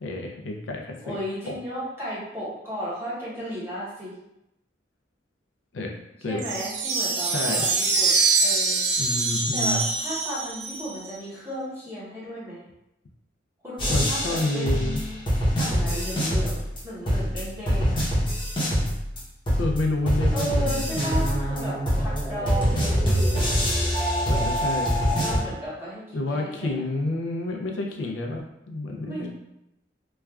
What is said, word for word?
誒啲雞係食我已經有計報過แล้วค่อยแกงกะหรี่ราดสิเออหรือใช่ไหมที่เหมือนเราใช่แบบญี่ปุ่นเอออืมอืแต่แบมบถ้าตามมันญี่ปุ่นมันจะมีเครื่องเคียงให้ด้วยไหมคุณคุมันณถ้าก็เกิดเป็มีนอะไรเหลืองเหลืองเหลืองเหลืองแดงๆอะเออไม่รู้มันเรียกเออใช่ป่ะแบบผักดองเออใช่หน้าเหมือนแบบไว้ให้หกิรืนอว่าแก้ขิงไม่ไม่ใช่ขิงใช่ปะเหมือนไม่ไม่